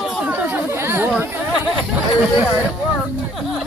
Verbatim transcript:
It worked. There you go. It worked.